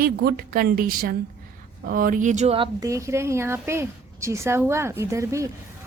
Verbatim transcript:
Good condition. और ये जो आप देख रहे हैं यहाँ पे चिसा हुआ इधर भी,